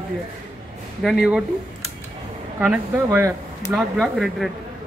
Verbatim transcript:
Then you go to connect the wire, black black red red.